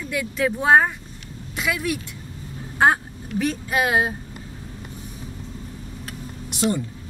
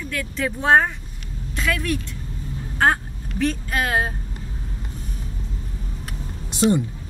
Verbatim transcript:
de te voir très vite. Ah, be, uh, soon.